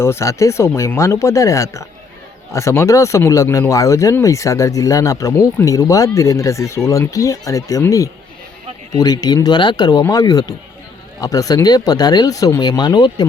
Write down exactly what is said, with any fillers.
સાથે સૌ મહેમાનો પધાર્યા હતા। આ સમગ્ર સમૂહ લગ્નનું આયોજન મહીસાગર જિલ્લાના પ્રમુખ નિરુબા ધીરેન્દ્રસિંહ સોલંકી અને તેમની પૂરી ટીમ દ્વારા કરવામાં આવ્યું હતું। આ પ્રસંગે પધારેલ સૌ મહેમાનો